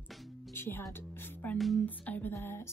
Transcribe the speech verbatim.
she had friends over there,